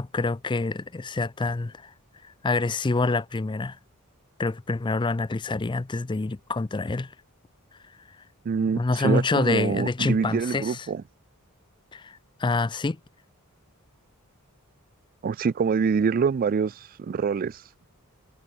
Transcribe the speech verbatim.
creo que sea tan agresivo a la primera. Creo que primero lo analizaría antes de ir contra él. Mm, No sé suena mucho de, como de dividir el chimpancés. grupo. Ah, sí. O sí, como dividirlo en varios roles.